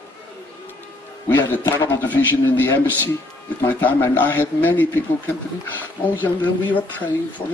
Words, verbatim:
We had a terrible division in the embassy at my time, and I had many people come to me, oh, Jan Willem, we were praying for him.